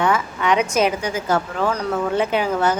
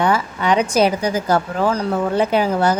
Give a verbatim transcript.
அரைச்சி எடுத்ததுக்கப்புறம் நம்ம உருளைக்கிழங்கு வேக